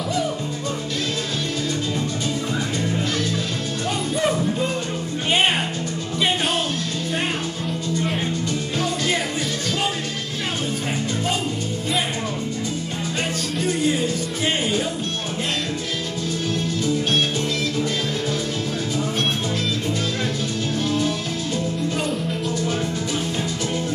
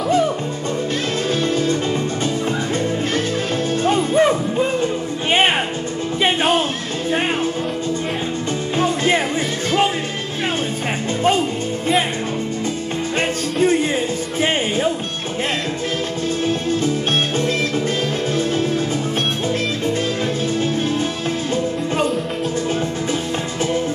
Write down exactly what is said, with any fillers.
Yeah, get on down. Yeah. Oh yeah, we're quoting Valentine. Oh yeah, that's New Year's Day. Oh yeah.